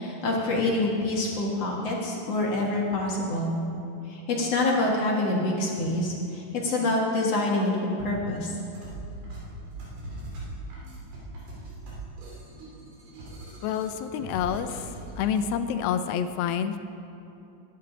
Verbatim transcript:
of creating peaceful pockets wherever possible. It's not about having a big space, it's about designing it with purpose. Well, something else, I mean, something else I find